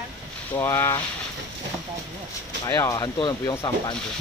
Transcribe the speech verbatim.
对啊，还好很多人不用上班的。